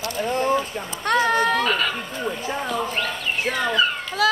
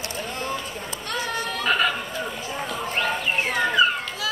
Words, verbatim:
Hello. Hi. Hello.